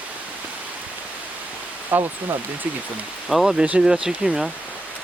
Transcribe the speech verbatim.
Al Osman abi, beni çekeyim sana. Allah ben seni biraz çekeyim ya.